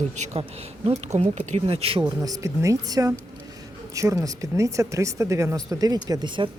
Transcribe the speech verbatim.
Ну, от кому потрібна чорна спідниця. Чорна спідниця триста дев'яносто дев'ять п'ятдесят